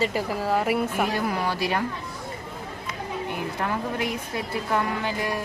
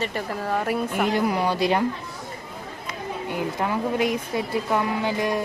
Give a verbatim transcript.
rings, മോതിരം, നമുക്ക് bracelet, കമ്മല്,